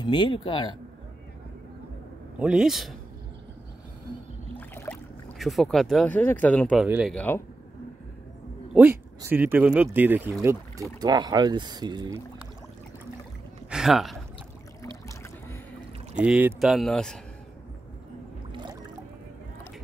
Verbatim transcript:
Vermelho, cara. Olha isso. Deixa eu focar até. Não sei se tá dando pra ver legal. Ui, o siri pegou no meu dedo aqui. Meu Deus, tô uma raiva desse siri. Eita, nossa.